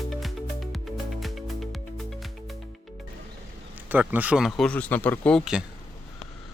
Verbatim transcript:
Так, ну що, нахожусь на парковці.